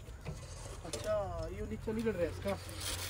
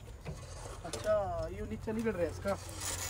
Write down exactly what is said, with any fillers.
अच्छा ये नीचे निकल रहा है इसका।